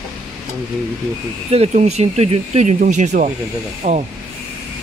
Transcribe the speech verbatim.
中心一定对准。这个中心对准对准中心是吧？对准这个。哦。